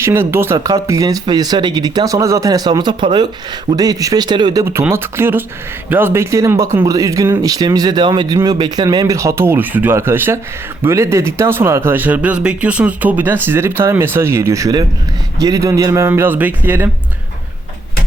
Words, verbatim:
Şimdi dostlar kart bilgilerinizi vesaire girdikten sonra zaten hesabımızda para yok. Burada yetmiş beş TL öde butonuna tıklıyoruz. Biraz bekleyelim, bakın burada üzgünüm işlemimize devam edilmiyor. Beklenmeyen bir hata oluştu diyor arkadaşlar. Böyle dedikten sonra arkadaşlar biraz bekliyorsunuz. Tobi'den sizlere bir tane mesaj geliyor şöyle. Geri dön diyelim, hemen biraz bekleyelim.